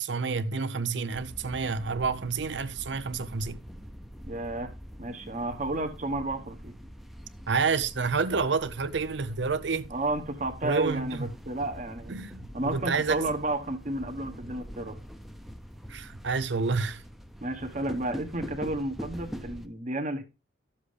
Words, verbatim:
تسعمية اتنين وخمسين ألف تسعمية أربعة وخمسين ألف تسعمية خمسة وخمسين. ياه ماشي، اه هقول ألف تسعمية أربعة وخمسين. عاش، ده انا حاولت الخبطك، حاولت اجيب الاختيارات ايه اه انت صعبتها قوي يعني، بس لا يعني انا كنت اصلا عايز كنت هقول اكسب. أربعة وخمسين من قبل ما تديني الاختيارات. عاش والله. ماشي اسالك بقى، اسم الكتاب المقدس في الديانه